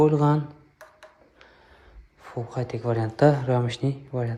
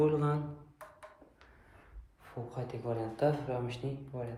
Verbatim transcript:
qo'yilgan. Bu qaytagi variantda, ramishniy variant.